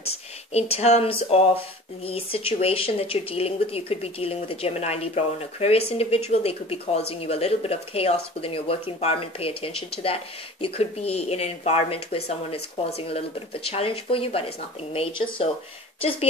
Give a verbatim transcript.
in terms of the situation that you're dealing with. You could be dealing with a Gemini, Libra, or an Aquarius individual. They could be causing you a little bit of chaos within your work environment. Pay attention to that. You could be in an environment where someone is causing a little bit of a challenge for you, but it's nothing major. So just be